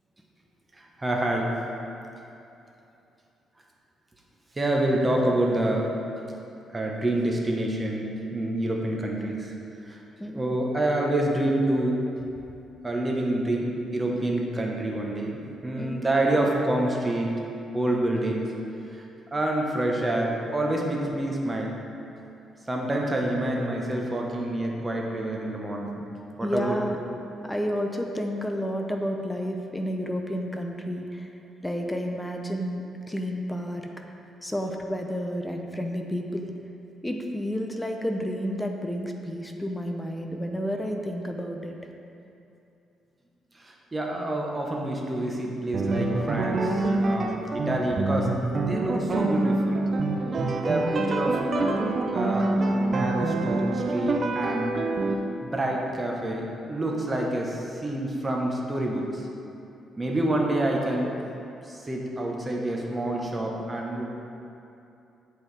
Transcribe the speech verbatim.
Hi, hi. Yeah, we'll talk about the uh, dream destination in European countries. So I always dream to uh, living in dream European country one day. Mm, the idea of calm street, old buildings, and fresh air always makes me smile. Sometimes I imagine myself walking near quiet river in the morning. What about you? Yeah, I also think a lot about life in a European country. Like I imagine clean park, soft weather and friendly people. It feels like a dream that brings peace to my mind whenever I think about it. Yeah, I often wish to visit places like France, um, Italy because they look so beautiful. The picture of uh, narrow stone street and bright cafe looks like a scene from storybooks. Maybe one day I can sit outside a small shop and look